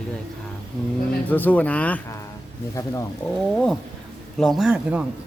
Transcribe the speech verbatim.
เรื่อยครับสู้ๆนะครับนี่ครับพี่น้องโอ้หล่อมากพี่น้อง